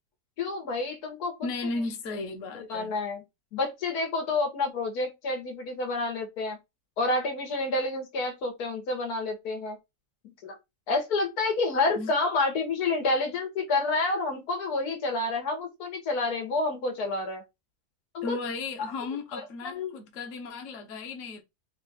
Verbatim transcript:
क्यों भाई, तुमको खुद नहीं नहीं, सही से बात है। बनाना है? बच्चे देखो तो अपना प्रोजेक्ट चैट जीपीटी से बना लेते हैं, और आर्टिफिशियल इंटेलिजेंस के एप्स होते हैं उनसे बना लेते हैं। मतलब ऐसा लगता है कि हर काम आर्टिफिशियल इंटेलिजेंस ही कर रहा है, और हमको भी वही चला रहा है, हम उसको नहीं चला रहे, वो हमको चला रहा है। तो तुमको वही, हम अपना पर्सनल। खुद का दिमाग लगा ही नहीं